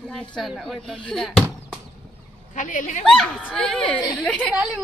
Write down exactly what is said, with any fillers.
चला ओए तो गिरा खाली एले ने खाली